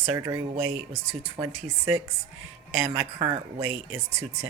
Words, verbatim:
Surgery weight was two twenty-six and my current weight is two ten.